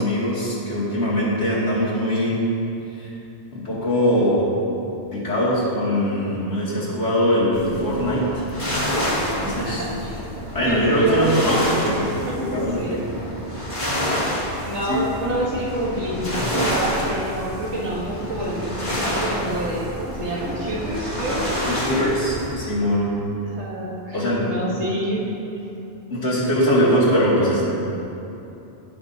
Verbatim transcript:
amigos, que últimamente andamos muy un poco picados con, no sé si has jugado el Fortnite. Bueno, yo creo que sí lo conozco. No, pero sí, porque creo que no, no como de, se llama shooters. Simón. O sea, no, sí. Entonces, si te gustan los juegos, pero pues